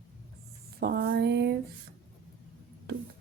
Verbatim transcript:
five two